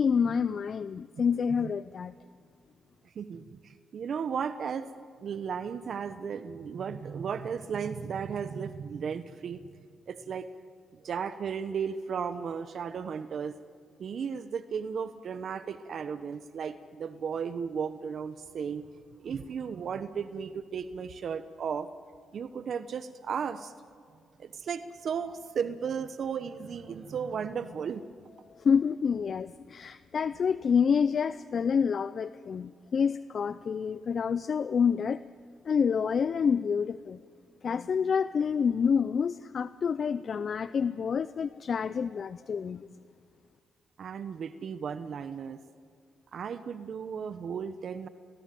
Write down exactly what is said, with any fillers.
in my mind since I have read that. You know what else lines has the what what else lines that has left rent free? It's like Jack Herondale from uh, Shadowhunters. He is the king of dramatic arrogance, like the boy who walked around saying, if you wanted me to take my shirt off, you could have just asked. It's like so simple, so easy, and so wonderful. Yes, that's why teenagers fell in love with him. He's cocky but also wounded and loyal and beautiful. Cassandra Clare knows how to write dramatic boys with tragic backstories. And witty one liners. I could do a whole ten